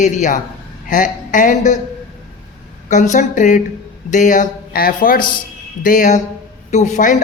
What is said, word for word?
area and concentrate their efforts there to find